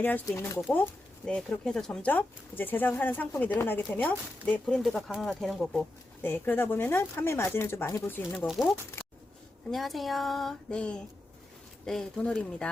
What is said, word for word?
할 수도 있는 거고, 네, 그렇게 해서 점점 이제 제작하는 상품이 늘어나게 되면 내 브랜드가 강화가 되는 거고, 네, 그러다 보면은 판매 마진을 좀 많이 볼 수 있는 거고. 안녕하세요. 네, 네, 도놀이입니다.